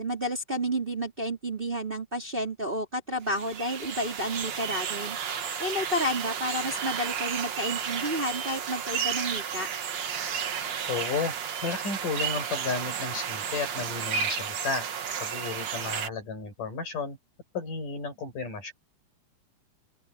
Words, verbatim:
Madalas kaming hindi magkaintindihan ng pasyente o katrabaho dahil iba-iba ang wika namin. Eh may paraan ba para mas madali kami magkaintindihan kahit magkaiba ng wika? Oo, malaking tulong ang paggamit ng simple at malinaw na salita, pag-uuri ng mahalagang impormasyon at paghingi ng kumpirmasyon.